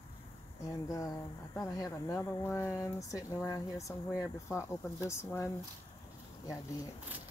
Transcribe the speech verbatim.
And uh, I thought I had another one sitting around here somewhere before I opened this one. Yeah, I did.